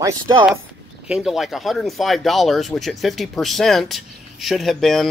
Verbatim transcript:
My stuff came to like one hundred five dollars, which at fifty percent should have been